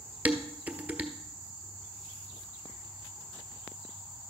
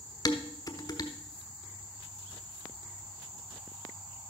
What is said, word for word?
(no speech)